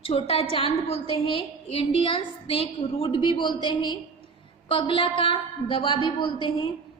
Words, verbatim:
छोटा चांद बोलते हैं, इंडियन स्नेक रूट भी बोलते हैं, पगला का दवा भी बोलते हैं,